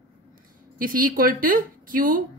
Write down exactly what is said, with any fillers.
is equal to Q